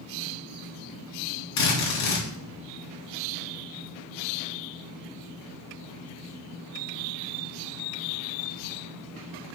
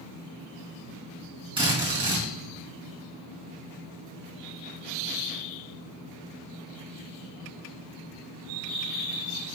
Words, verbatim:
(no speech)